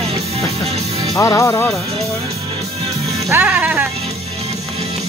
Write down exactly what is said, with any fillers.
Ahora, ahora, ahora.